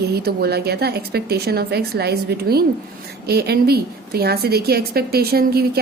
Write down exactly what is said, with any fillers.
यही तो बोला गया था, expectation of x lies between A and B. तो यहाँ से देखिए एक्सपेक्टेशन की